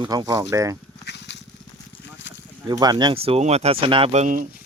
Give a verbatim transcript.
ของพอกแดงหรือบ้านยังสูงว่าทัศนาเบิ่ง